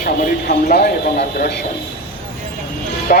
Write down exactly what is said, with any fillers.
সামরিক হামলা এবং আগ্রাসন